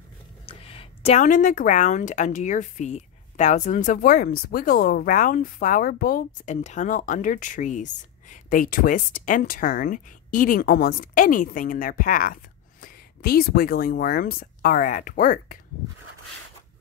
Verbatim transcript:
Down in the ground under your feet, thousands of worms wiggle around flower bulbs and tunnel under trees. They twist and turn, eating almost anything in their path. These wiggling worms are at work.